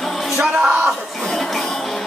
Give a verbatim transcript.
Shut up!